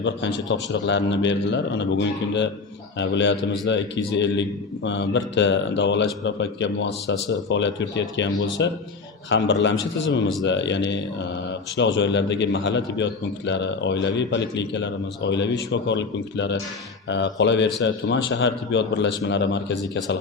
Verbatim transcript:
Bir qancha topshiriqlarni berdilar. Ana bugungi kunda viloyatimizda ikki yuz ellik bir ta davolash profilaktika muassasasi faoliyat yuritayotgan bo'lsa, ham birlamchi tizimimizda, ya'ni qishloq joylardagi mahalla tibbiyot punktlari, oilaviy poliklinikalarimiz, oilaviy shifokorlik punktlari, qolaversa tuman shahar tibbiyot birlashmalari, markaziy kasal